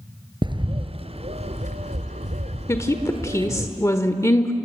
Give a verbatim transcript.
To keep the peace was an in